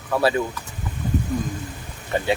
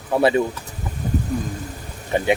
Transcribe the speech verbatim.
เข้ามาดูบรรยา